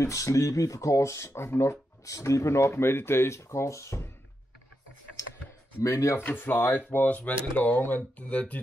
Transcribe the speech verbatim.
It's sleepy because I'm not sleeping up many days because many of the flight was very long and the